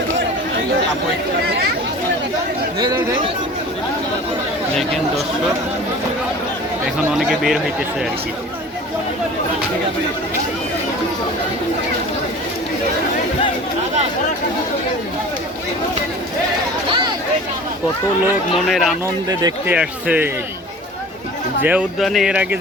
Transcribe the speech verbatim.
দেখেন দর্শক, এখন অনেকে বের হইতেছে আর কি। কত লোক মনের আনন্দে দেখতে আসছে যে উদ্যানে এর আগে